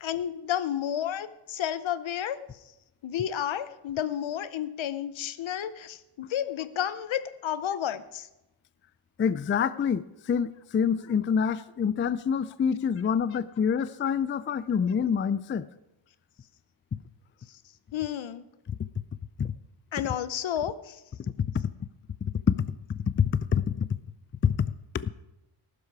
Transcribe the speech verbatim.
And the more self aware we are, the more intentional we become with our words. Exactly, since, since international, intentional speech is one of the clearest signs of a humane mindset. Hmm. And also,